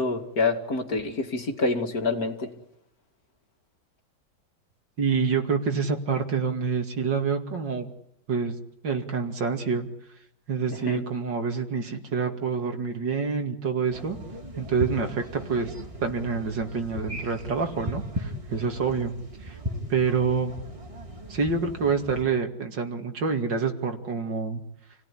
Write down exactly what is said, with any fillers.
ya, como te dije, física y emocionalmente. Y yo creo que es esa parte donde sí la veo como, pues, el cansancio. Es decir, Ujú. como a veces ni siquiera puedo dormir bien y todo eso. Entonces me afecta, pues, también en el desempeño dentro del trabajo, ¿no? Eso es obvio. Pero sí, yo creo que voy a estarle pensando mucho y gracias por como